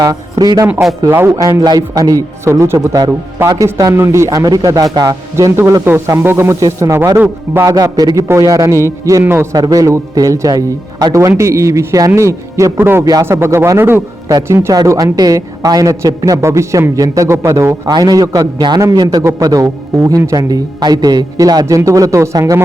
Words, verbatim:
Freedom of love and life అని సొల్లు చెబుతారు. పాకిస్తాన్ నుండి అమెరికా దాకా జంతువులతో సంభోగము చేస్తున్న వారు బాగా పెరిగిపోయారని ఎన్నో సర్వేలు తేల్చాయి. అటువంటి ఈ విషయాన్ని ఎప్పుడో వ్యాస భగవానుడు రచించాడు అంటే ఆయన చెప్పిన భవిష్యం ఎంత గొప్పదో, ఆయన యొక్క జ్ఞానం ఎంత గొప్పదో ఊహించండి. అయితే ఇలా జంతువులతో సంగమం